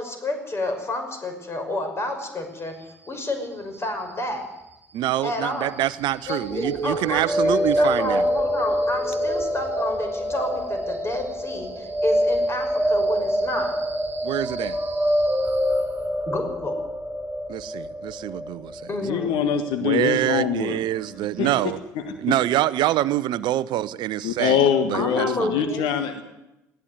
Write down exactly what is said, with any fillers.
scripture, from scripture, or about scripture, we shouldn't even found that. No, not, that that's not true. You, you okay, can absolutely no, find that. Hold on, I'm still stuck on that. You told me that the Dead Sea is in Africa when it's not. Where is it at? Google. Let's see. Let's see what Google says. Mm-hmm. You want us to do Where is the no? No, y'all y'all are moving the goalposts, and it's sad. Oh, bro, you're trying to.